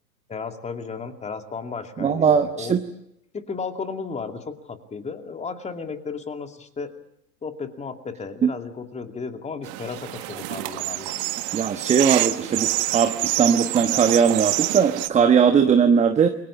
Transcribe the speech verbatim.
Teras tabii canım. Teras bambaşkaydı yani. Valla işte O küçük bir balkonumuz vardı. Çok tatlıydı. O akşam yemekleri sonrası işte sohbet muhabbete birazcık oturuyorduk ediyorduk ama biz terasa kaçıyorduk abi genelde. ya şey vardı işte bu kar, İstanbul'da falan kar yağmıyor artık da kar yağdığı dönemlerde